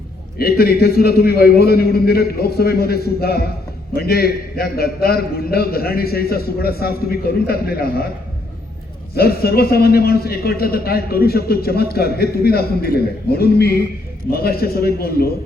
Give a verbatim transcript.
एक तर इथे सुद्धा तुम्ही वैभवला निवडून दिलं, लोकसभेमध्ये सुद्धा म्हणजे त्या गद्दार गुंड घराणेशाहीचा सुगडा साफ तुम्ही करून टाकलेला आहात. जर सर्वसामान्य माणूस एकवटला तर काय करू शकतो चमत्कार हे तुम्ही दाखवून दिलेलं आहे. म्हणून मी मगाच्या सभेत बोललो